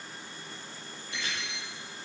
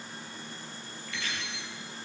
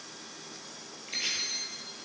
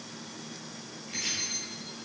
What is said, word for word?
(no speech)